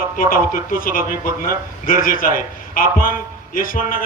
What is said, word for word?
तोटा होतो तो सुद्धा तुम्ही बघणं गरजेचं आहे. आपण यशवंतनगर